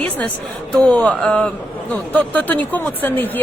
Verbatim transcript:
бізнес, то, ну, то, то, то нікому це не є